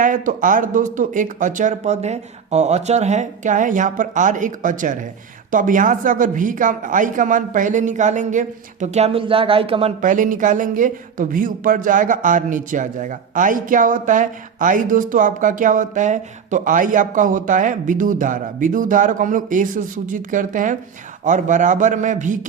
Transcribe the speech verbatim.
है तो आर दोस्तों एक अचर पद है और अचर है, क्या है यहाँ पर आर एक अचर है। तो अब यहाँ से अगर भी का आई का मान पहले निकालेंगे तो क्या मिल जाएगा, आई का मान पहले निकालेंगे तो भी ऊपर जाएगा आर नीचे आ जाएगा। आई क्या होता है, आई दोस्तों आपका क्या होता है, तो आई आपका होता है विद्युत धारा। विद्युत धारा को हम लोग ए से सूचित करते हैं और बराबर में भी